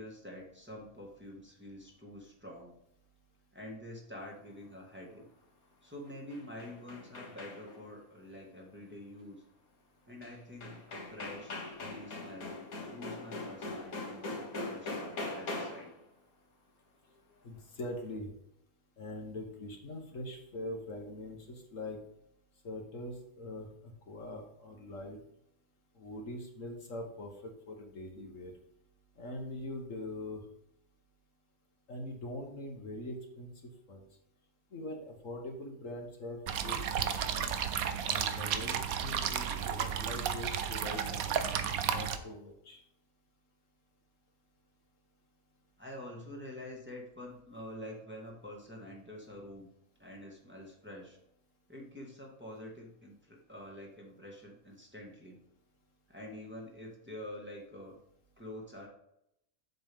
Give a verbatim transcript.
Just that some perfumes feels too strong and they start giving a headache. So maybe mild ones are better for uh, like everyday use. And I think a fresh, clean smell suits my personality more because of the pesticide. Exactly. And Krishna fresh fa- fragrances like Certus, uh, Aqua, or Light woody smells are perfect for a daily wear. And you do, and you don't need very expensive ones. Even affordable brands have great scents. And the main thing is to apply those to right amount, not too much. I also realize that one, uh, like when a person enters a room and it smells fresh, it gives a positive inf- uh, like impression instantly. And even if their like uh, clothes are